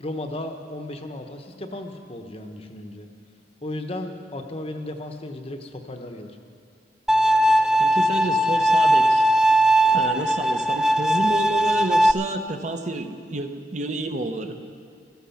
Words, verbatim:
Roma'da on beş on altı asist yapan bir futbolcu yani düşününce. O yüzden aklıma benim defans deyince direkt stoperler gelir. Peki sence sol sağ bek ee, nasıl anlasam? Hızlı mı olmalı yoksa defans yönü iyi mi olmalı?